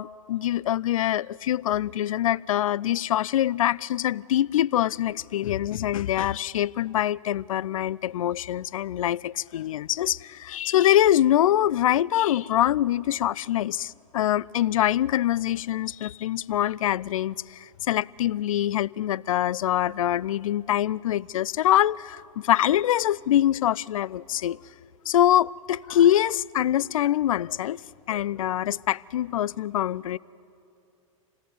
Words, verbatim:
give, uh, give a few conclusion that uh, these social interactions are deeply personal experiences, and they are shaped by temperament, emotions, and life experiences. So there is no right or wrong way to socialize. Um, enjoying conversations, preferring small gatherings, selectively helping others, or uh, needing time to adjust are all valid ways of being social, I would say. So the key is understanding oneself and uh, respecting personal boundaries.